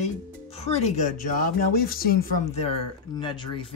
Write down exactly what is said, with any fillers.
a pretty good job. Now, we've seen from their Nedry